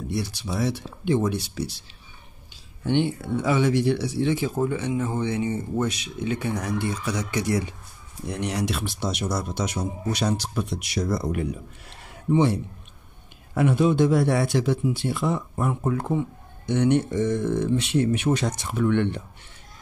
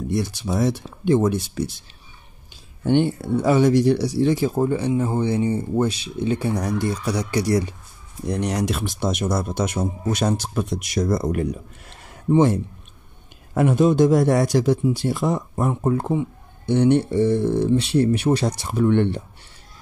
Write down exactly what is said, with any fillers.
ديال التبعيض اللي هو لي سبيس. يعني الاغلبيه ديال الاسئله كيقولوا انه يعني واش الا كان عندي قد هكا ديال يعني عندي خمسطاش ولا أربعطاش واش غنتقبل في هاد الشعبه او لا. المهم غنهضروا دابا على عتبات الانتقاء وغنقول لكم يعني آه ماشي ماشي واش غتقبل ولا لا.